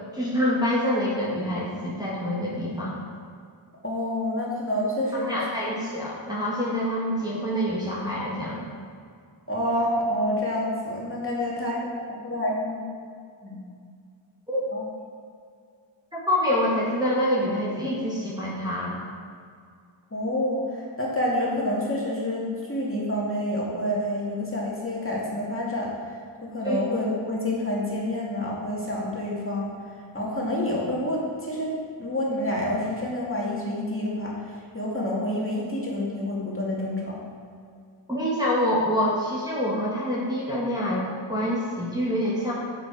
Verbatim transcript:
就是他们班上的一个女孩子在同一个地方。哦，那可能确实他们俩在一起了，然后现在他们结婚了，有小孩了，这样。哦哦这样子，那感觉他还是还但后面我才知道那个女孩子一直喜欢他。哦，那感觉可能确实是距离方面也会影响一些感情的发展，有可能对，会不会经常见面呢，会想对方，然后可能也会，如果其实如果你们俩要是真的话一直异地的话，有可能会因为异地这个问题会不断的争吵。我跟你讲，我我其实我和他的第一段恋爱关系就有点像。